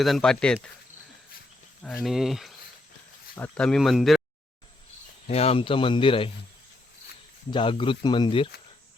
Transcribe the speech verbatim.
जण पाठी आहेत आणि आता मी मंदिर, हे आमचं मंदिर आहे, जागृत मंदिर.